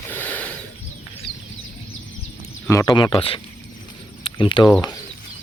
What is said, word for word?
મોટો મોટો છે એમ તો